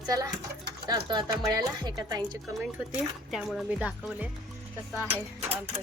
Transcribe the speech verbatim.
चला जातो आता मळ्याला. एका ताईंची कमेंट होती त्यामुळं मी दाखवले कसं आहे आमचं